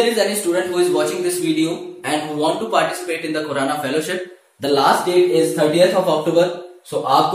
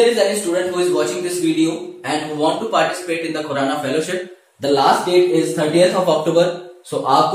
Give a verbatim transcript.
If there is any student who is watching this video and who want to participate in the Khurana Fellowship, the last date is thirtieth of October. So,